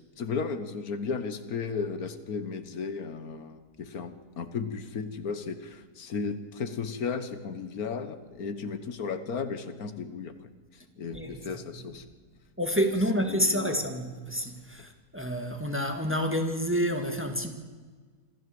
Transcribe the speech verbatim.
C'est pour ça que j'aime bien l'aspect euh, l'aspect mezzé euh, qui est fait un, un peu buffet, tu vois, c'est c'est très social, c'est convivial, et tu mets tout sur la table et chacun se débrouille après et, et fait à sa sauce. On fait, nous, on a fait ça récemment aussi. Euh, on a, on a organisé, on a fait un petit